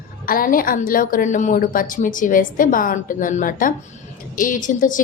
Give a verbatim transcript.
అలానే అందులో ఒక రెండు మూడు పచ్చిమిర్చి వేస్తే బాగుంటుందన్నమాట. ఈ చింత